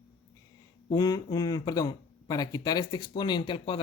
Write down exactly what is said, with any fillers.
un, un, perdón, para quitar este exponente al cuadrado